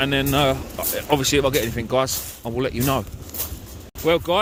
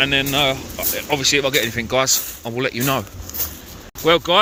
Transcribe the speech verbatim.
And then, uh, obviously, if I get anything, guys, I will let you know. Well, guys.